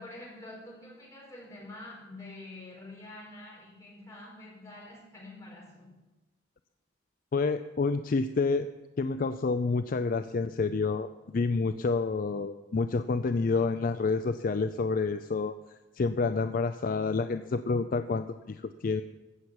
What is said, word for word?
Por ejemplo, ¿tú qué opinas del tema de Rihanna y que en cada Met Gala está en embarazo? Fue un chiste que me causó mucha gracia, en serio. Vi mucho, muchos contenidos en las redes sociales sobre eso. Siempre anda embarazada. La gente se pregunta cuántos hijos tiene.